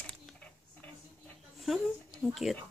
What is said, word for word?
Hmm, ang cute.